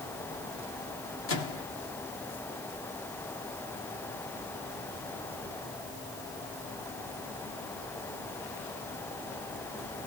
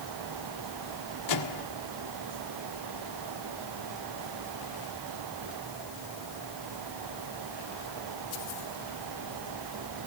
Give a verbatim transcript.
(no speech)